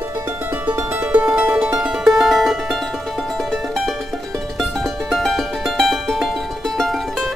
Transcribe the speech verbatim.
(no speech)